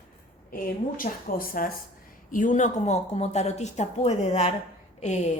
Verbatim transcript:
eh, muchas cosas y uno como, como tarotista puede dar eh,